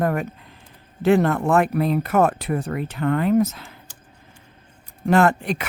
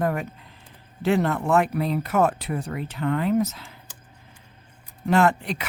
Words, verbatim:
though it did not like me and caught two or three times. Not, it